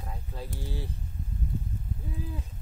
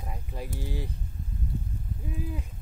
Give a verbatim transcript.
Strike lagi.